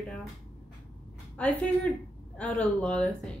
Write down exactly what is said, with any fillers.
I figured out a lot of things.